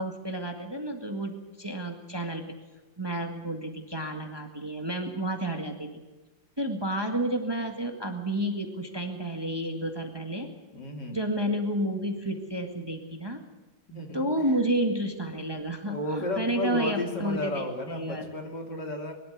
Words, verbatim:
उस पे लगाते थे ना तो वो च चैनल पे, मैं बोलती थी क्या लगा दिए, मैं वहाँ से हट जाती थी। फिर बाद में जब मैं ऐसे अभी के कुछ टाइम पहले ही एक दो साल पहले, हुँ, हुँ। जब मैंने वो मूवी फिर से ऐसे देखी ना, तो मुझे इंटरेस्ट आने लगा। वो फिर आपके मैंने पास कहा भाई अब लॉजिक तो समझ आ मुझे रहा होगा देखना ना, ही है बचपन वाला। में वो थोड़ा ज़्यादा